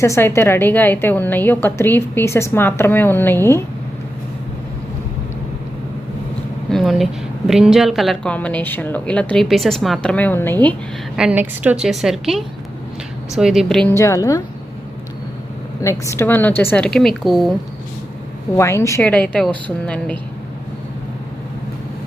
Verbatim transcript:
Pieces అయితే రెడీగా అయితే ఉన్నాయి. ఒక త్రీ పీసెస్ మాత్రమే ఉన్నాయి. ఇవ్వండి బ్రింజాల్ కలర్ కాంబినేషన్లో ఇలా త్రీ పీసెస్ మాత్రమే ఉన్నాయి. అండ్ నెక్స్ట్ వచ్చేసరికి సో ఇది బ్రింజాల్. నెక్స్ట్ వన్ వచ్చేసరికి మీకు వైన్ షేడ్ అయితే వస్తుందండి.